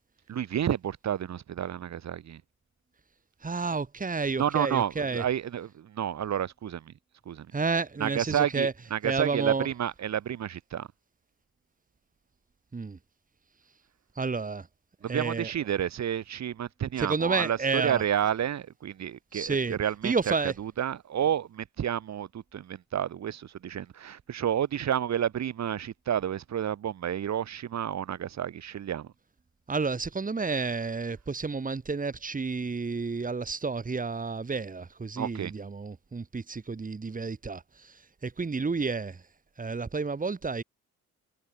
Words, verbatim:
Lui viene portato in ospedale a Nagasaki. Ah, ok, No, ok, no, no, ok. hai- no, allora scusami, scusami. Eh, nel senso Nagasaki, che Nagasaki è la eravamo... prima, è la prima città. Mm. Allora, Dobbiamo eh, decidere se ci secondo manteniamo me alla storia è... reale, quindi che è Sì, io realmente fa... accaduta, o mettiamo tutto inventato. Questo sto dicendo. Perciò o diciamo che la prima città dove esplode la bomba è Hiroshima o Nagasaki, scegliamo. Allora, secondo me possiamo mantenerci alla storia vera, Ok, così diamo un un pizzico di, di verità. E quindi lui è eh, la prima volta